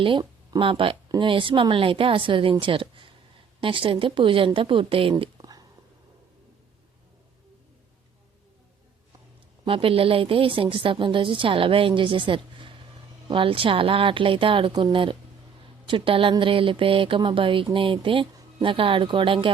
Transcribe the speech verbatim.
మాపై వేసి మమ్మల్ని అయితే ఆశీర్వదించారు. నెక్స్ట్ అయితే పూజ అంతా పూర్తయింది. మా పిల్లలు అయితే ఈ శంకుస్థాపన రోజు చాలా బాగా ఎంజాయ్ చేశారు. వాళ్ళు చాలా ఆటలు అయితే ఆడుకున్నారు. చుట్టాలందరూ వెళ్ళిపోయాక మా భవికిని అయితే నాకు ఆడుకోవడానికి